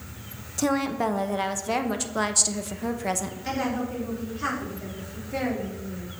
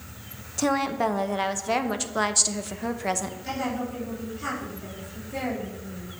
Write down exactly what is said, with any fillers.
Tell Aunt Bella that I was very much obliged to her for her present. And I hope you will be happy with it very much.